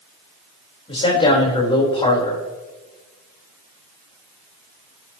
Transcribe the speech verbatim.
We sat down in her little parlor.